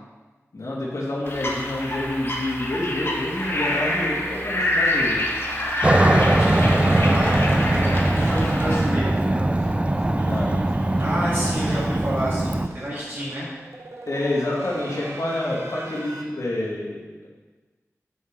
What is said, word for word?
Não, depois dá uma olhadinha onde eu vi dois dias, eu não lembro direito qual era esse caso dele. Ah, sim, eu já ouvi falar assim, pela Steam, né? É, exatamente, é para aquele. É,